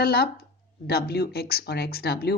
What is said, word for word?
up W X or X W